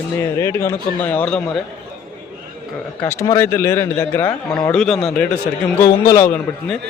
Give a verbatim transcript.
Rate కనుక్కుందాం ఎవరిదో మరి. కస్టమర్ అయితే లేరండి దగ్గర, మనం అడుగుతుందాం రేటు సరికి. ఇంకో ఒంగోలు కనపడుతుంది.